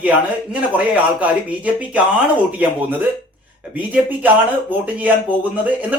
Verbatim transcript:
ാണ് ഇങ്ങനെ കുറെ ആൾക്കാർ ബി ജെ പിക്കാണ് വോട്ട് ചെയ്യാൻ പോകുന്നത്, ബി ജെ പിക്കാണ് വോട്ട് ചെയ്യാൻ പോകുന്നത് എന്ന്